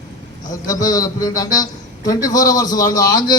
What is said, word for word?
డెబ్బై వేల ప్రింట్ అంటే ట్వంటీ ఫోర్ అవర్స్ వాళ్ళు ఆన్